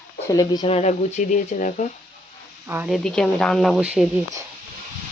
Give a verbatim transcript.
ছেলে বিছানাটা গুছিয়ে দিয়েছে দেখো, আর এদিকে আমি রান্না বসিয়ে দিয়েছি।